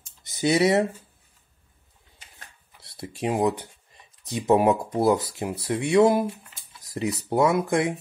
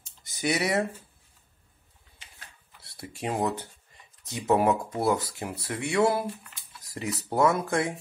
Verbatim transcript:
серия с таким вот типа макпуловским цевьем, с рис-планкой.